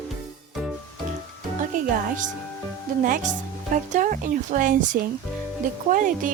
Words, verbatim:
Okay guys, the next factor influencing the quality